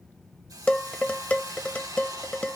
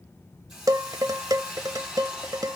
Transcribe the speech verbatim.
(no speech)